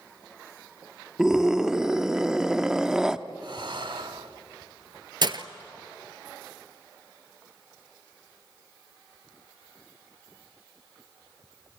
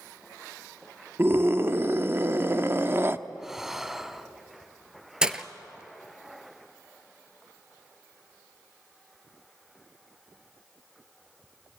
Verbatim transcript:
(no speech)